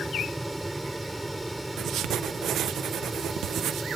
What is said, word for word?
(no speech)